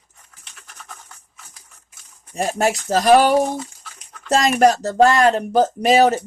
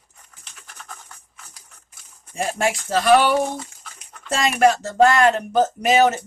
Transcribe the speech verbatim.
That makes the whole thing about divide and meld it